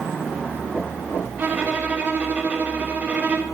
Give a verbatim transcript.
(no speech)